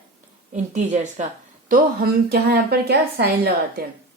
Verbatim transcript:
Integers का। तो हम क्या यहाँ पर क्या साइन लगाते हैं,